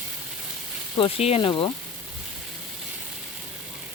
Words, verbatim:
কষিয়ে নেব।